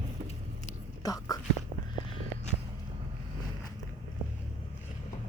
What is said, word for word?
Так.